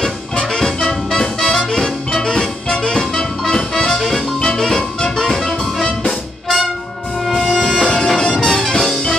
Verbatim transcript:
(no speech)